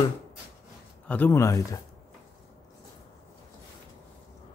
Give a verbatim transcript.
Adı mı neydi?